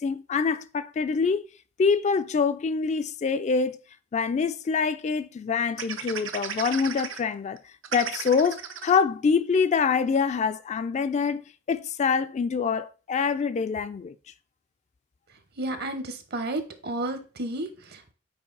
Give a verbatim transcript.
something unexpectedly, people jokingly say it when it's like it went into the Bermuda Triangle. That shows how deeply the idea has embedded itself into our everyday language. Yeah, and despite all the